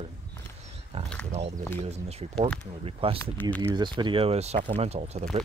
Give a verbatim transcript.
As with all the videos in this report, we would request that you view this video as supplemental to the written